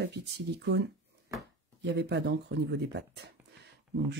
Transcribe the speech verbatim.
tapis de silicone, il n'y avait pas d'encre au niveau des pattes. Donc